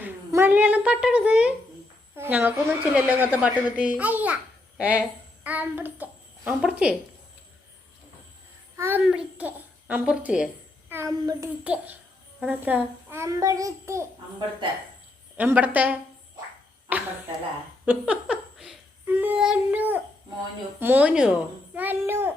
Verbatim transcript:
മലയാളം പാട്ടാണത്. ഞങ്ങൾക്കൊന്നും വെച്ചില്ലല്ലോ അങ്ങനത്തെ പാട്ട് പറ്റി. ഏ അമ്പുറച്ചേ അമ്പുറച്ചേ അതൊക്കെ എമ്പടത്തെ മോനു